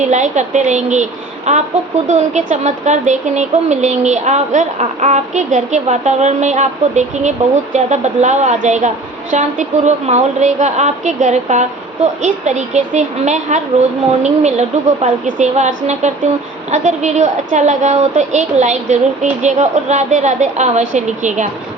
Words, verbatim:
सिलाई करते रहेंगे। आपको खुद उनके चमत्कार देखने को मिलेंगे। अगर आपके घर के वातावरण में आपको देखेंगे बहुत ज़्यादा बदलाव आ जाएगा, शांतिपूर्वक माहौल रहेगा आपके घर का। तो इस तरीके से मैं हर रोज़ मॉर्निंग में लड्डू गोपाल की सेवा अर्चना करती हूँ। अगर वीडियो अच्छा लगा हो तो एक लाइक ज़रूर कीजिएगा और राधे राधे अवश्य लिखिएगा।